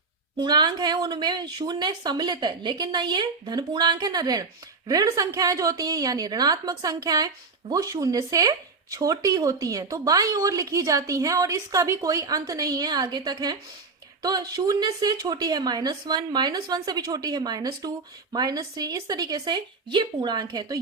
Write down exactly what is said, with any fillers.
पूर्णांक है उनमें शून्य सम्मिलित है, लेकिन ना ये धन पूर्णांक है ना ऋण। ऋण संख्याएं जो होती हैं यानी ऋणात्मक संख्याएं वो शून्य से छोटी होती हैं, तो बाईं ओर लिखी जाती हैं और इसका भी कोई अंत नहीं है, आगे तक है। तो शून्य से छोटी है माइनस वन, माइनस वन से भी छोटी है माइनस टू, माइनस थ्री, इस तरीके से ये पूर्णांक है। तो